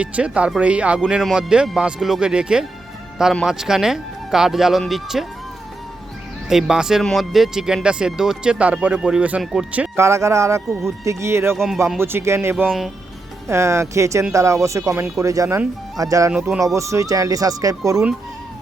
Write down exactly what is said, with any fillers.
দিচ্ছে। তারপরে এই আগুনের মধ্যে বাঁশগুলোকে রেখে তার মাঝখানে কাঠ জ্বালন দিচ্ছে। এই বাঁশের মধ্যে চিকেনটা সেদ্ধ হচ্ছে, তারপরে পরিবেশন করছে। কারা কারা আরাকু ঘুরতে গিয়ে এরকম বাম্বু চিকেন এবং খেয়েছেন তারা অবশ্যই কমেন্ট করে জানান। আর যারা নতুন অবশ্যই চ্যানেলটি সাবস্ক্রাইব করুন